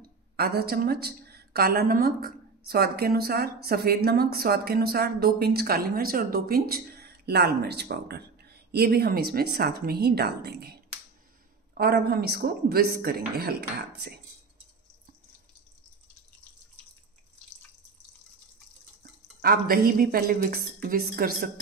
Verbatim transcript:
आधा चम्मच, काला नमक स्वाद के अनुसार, सफ़ेद नमक स्वाद के अनुसार, दो पिंच काली मिर्च और दो पिंच लाल मिर्च पाउडर, ये भी हम इसमें साथ में ही डाल देंगे। और अब हम इसको विस्क करेंगे हल्के हाथ से। आप दही भी पहले विस्क विस्क कर सकते